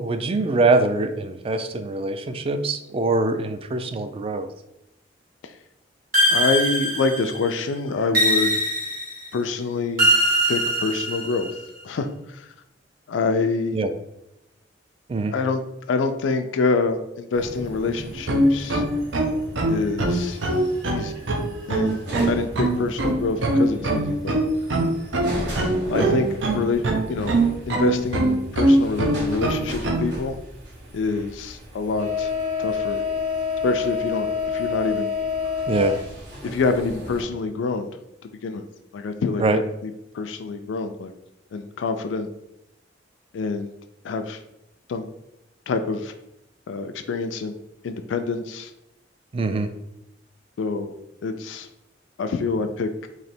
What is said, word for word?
Would you rather invest in relationships or in personal growth? I like this question. I would personally pick personal growth. I Yeah. I Mhm. don't I don't think uh, investing in relationships is easy. I didn't pick personal growth because it's easy, but I think relate you know investing in personal rela- in relationships with people is a lot tougher, especially if you don't if you're not even Yeah. if you haven't even personally grown to begin with. Like I feel like I Right. need personally grown, like and confident and have some type of uh, experience in independence. Mhm. So it's I feel I pick